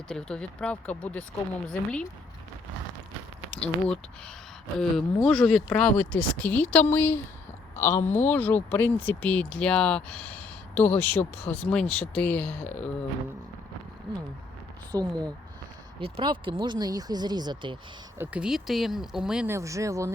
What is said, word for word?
то відправка буде з комом землі. От. Можу відправити з квітами, а можу, в принципі, для того, щоб зменшити ну, суму відправки, можна їх і зрізати. Квіти у мене вже вони